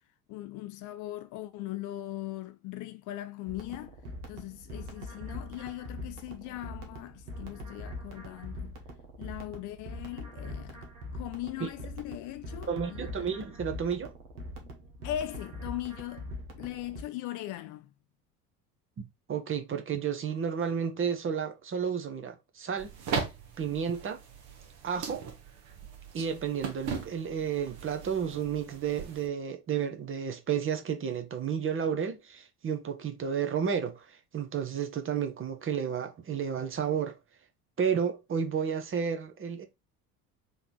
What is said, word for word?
un, un sabor o un olor rico a la comida. Entonces, ese sí no. Y hay otro que se llama, es que me estoy acordando, laurel, eh, comino a Pi- veces le he hecho. Tomillo, tomillo, ¿será tomillo? Ese, tomillo le he hecho y orégano. Ok, porque yo sí normalmente sola- solo uso, mira, sal, pimienta, ajo y dependiendo el, el- el plato uso un mix de, de, de ver- de especias que tiene tomillo, laurel y un poquito de romero. Entonces esto también como que eleva, eleva el sabor. Pero hoy voy a hacer el,